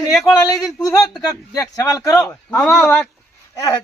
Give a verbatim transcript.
એક વાળા લઈ જઈને પૂછો કે એક સવાલ કરો આમાં વાત